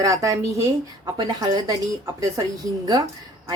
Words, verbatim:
तर आता मी हे आपण हळद आणि आपलं सॉरी हिंग